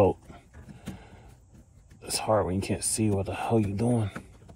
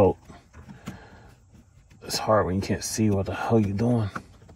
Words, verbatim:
Oh, it's hard when you can't see what the hell you're doing.